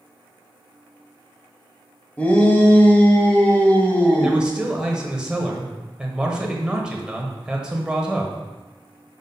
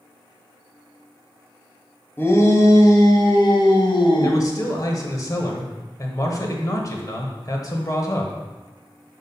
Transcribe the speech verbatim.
Ooh. There was still ice in the cellar, and Marsha Ignatievna had some brought up.